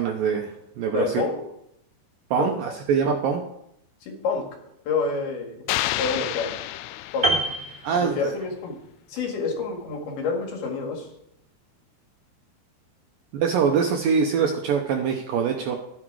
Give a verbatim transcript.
de, de Brasil. Punk, así se llama punk. Sí, punk. Pero eh, punk. Ah, lo que hacen es como, sí, sí, es como, como combinar muchos sonidos. De eso, de eso sí, sí lo he escuchado acá en México, de hecho.